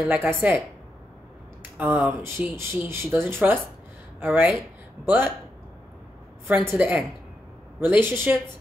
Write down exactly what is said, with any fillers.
like I said, um, she, she, she doesn't trust, all right? But friend to the end. Relationships,